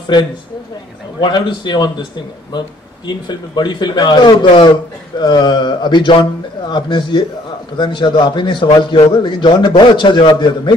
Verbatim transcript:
Friends. What have to say on this thing? तीन फिल्में बड़ी फिल्में आ रही हैं। अभी जॉन आपने ये पता नहीं शायद आप ही ने सवाल किया होगा, लेकिन जॉन ने बहुत अच्छा जवाब दिया था।